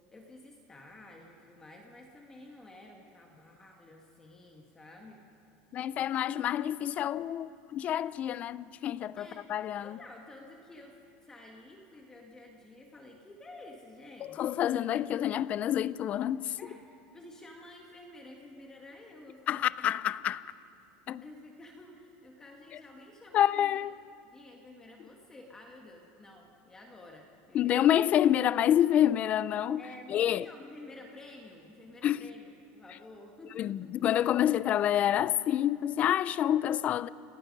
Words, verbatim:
Eu fiz estágio e tudo mais, mas também não era um trabalho assim, sabe? Na enfermagem, o mais difícil é o dia a dia, né? De quem já tá trabalhando. Total, tanto que eu saí, fui ver o dia a dia e falei, que que é isso, Tô gente? fazendo aqui, eu tenho apenas oito anos. Você chama a enfermeira, a enfermeira era eu, eu ficava assim, eu ficava, eu ficava, gente, alguém chama a enfermeira. E a enfermeira é você. Ah, meu Deus, não, e agora? Não tem uma enfermeira mais enfermeira, não. É, não tem E não, enfermeira prêmio, enfermeira prêmio, por favor. quando eu comecei a trabalhar era assim. Assim, ah, chama o pessoal